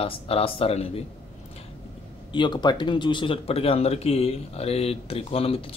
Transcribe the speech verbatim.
రాస్తారనేది. ఈ యొక్క పట్టికను చూసేటప్పటికీ అందరికీ అరే త్రికోణమితి